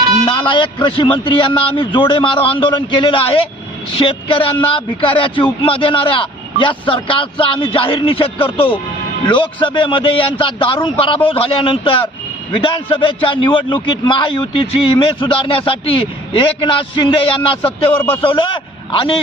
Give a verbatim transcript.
नालायक कृषी मंत्री यांना आम्ही जोडे मारो आंदोलन केलेलं आहे। शेतकऱ्यांना भिकाऱ्याची उपमा देणाऱ्या या सरकारचा आम्ही जाहीर निषेध करतो। लोकसभेमध्ये यांचा दारुण पराभव झाल्यानंतर विधानसभेच्या निवडणुकीत महायुतीची इमेज सुधारण्यासाठी एकनाथ शिंदे यांना सत्तेवर बसवलं आणि